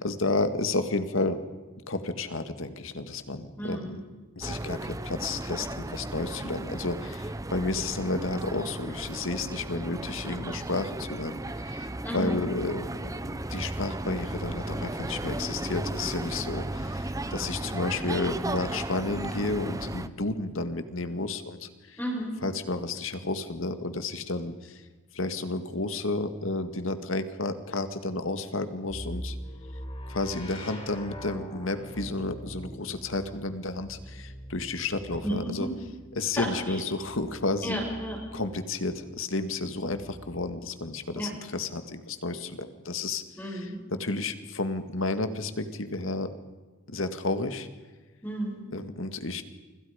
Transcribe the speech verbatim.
Also, da ist auf jeden Fall komplett schade, denke ich, ne, dass man, ähm, Mhm. sich gar keinen Platz lässt, irgendwas Neues zu lernen. Also, bei mir ist es dann leider halt auch so, ich sehe es nicht mehr nötig, irgendeine Sprache zu lernen, weil, Mhm. äh, die Sprachbarriere dann halt auch einfach nicht mehr existiert. Es ist ja nicht so, dass ich zum Beispiel nach Spanien gehe und 'n Duden dann mitnehmen muss und Mhm. falls ich mal was nicht herausfinde und dass ich dann vielleicht so 'ne große, äh, DIN A drei Qua Karte dann ausfalten muss und quasi in der Hand dann mit der Map wie so 'ne so 'ne große Zeitung dann in der Hand durch die Stadt laufe. Also, Mhm. es ist ja nicht mehr so Ja, quasi ja. kompliziert. Das Leben ist ja so einfach geworden, dass man nicht mehr das Ja. Interesse hat, irgendwas Neues zu lernen. Das ist Mhm. natürlich von meiner Perspektive her sehr traurig. Mhm. Ähm, und ich